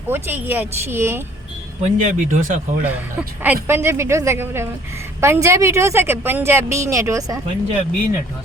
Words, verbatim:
પહોંચી ગયા છીએ. પંજાબી ઢોસા ખવડાવવાના છે આજ. પંજાબી ઢોસા ખવડાવવાના. પંજાબી ઢોસા કે પંજાબી ને ઢોસા? પંજાબી ને ઢોસા.